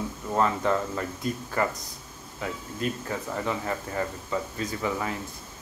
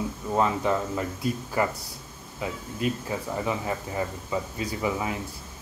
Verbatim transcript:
want uh, like deep cuts, like deep cuts. I don't have to have it, but visible lines